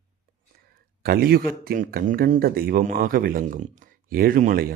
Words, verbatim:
கலியுகத்தின் கண்கண்ட தெய்வமாக விளங்கும் ஏழுமலையான்